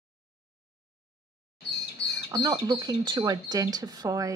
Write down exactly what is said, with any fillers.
I'm not looking to identify